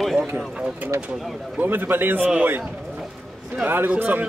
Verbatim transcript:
Okay, okay, no problem. Go me to balance boy. I'll go some